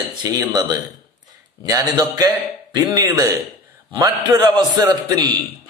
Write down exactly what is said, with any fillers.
ചെയ്യുന്നത്. ഞാനിതൊക്കെ പിന്നീട് മറ്റൊരവസരത്തിൽ